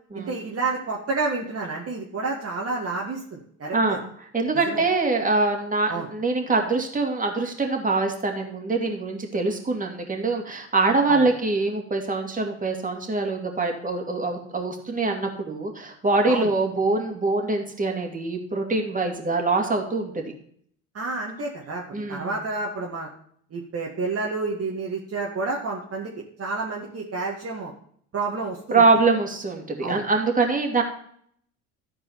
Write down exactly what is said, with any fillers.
అంటే హ్మ్. ఇలాగ కొత్తగా వింటున్నాను. అంటే ఇది కూడా చాలా లాభిస్తుంది. ఆ! కరెక్టే. ఎందుకంటే నిజమే. ఆహ్, నా అవును. నేనింక అదృష్టం అదృష్టంగా భావిస్తాను. నేను ముందే దీని గురించి తెలుసుకున్నందుకు. ఎండు అవును. ఆడవాళ్ళకి ముప్పై సంవత్సరాలు, ముప్పై ఐదు సంవత్సరాలు ఇగ పై ఒ ఒ అవ్ వస్తున్నాయి అన్నప్పుడు బాడీలో అవును. బోన్ బోన్ డెన్సిటీ అనేది ప్రోటీన్ వైస్‌గా లాస్ అవుతూ ఉంటది. ఆ! అంతే కదా! ఇప్పుడు హ్మ్. తర్వాత ఇప్పుడు మ ఈ పె పిల్లలు దీని రీత్యా కూడా కొంతమందికి చాలా మందికి కాల్షియం ప్రాబ్లమ్ వస్తూ ఉంటుంది. ప్రాబ్లమ్ వస్తూ ఉంటది. అన్ అవును. అందుకని దా